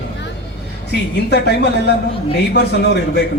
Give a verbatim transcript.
C ಇಂಥ ಟೈಮಲ್ಲೆಲ್ಲಾನು neighbours ಅನ್ನೋರು ಇರಬೇಕು.